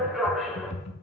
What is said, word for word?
destruction.